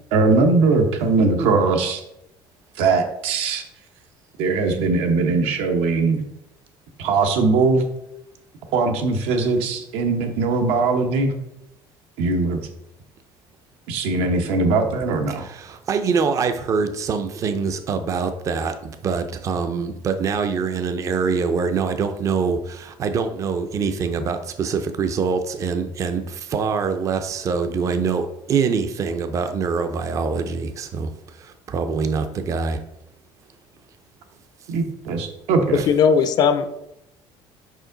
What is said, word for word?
I remember coming across that there has been evidence showing possible quantum physics in neurobiology. You have seen anything about that or no? I, you know, I've heard some things about that, but um, but now you're in an area where no, I don't know. I don't know anything about specific results, and and far less so do I know anything about neurobiology. So probably not the guy. Yes. Okay. If you know, Wissam,